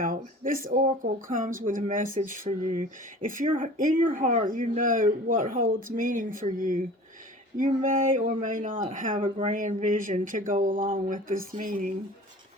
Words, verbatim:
This oracle comes with a message for you. If you're in your heart, you know what holds meaning for you. You may or may not have a grand vision to go along with this meaning.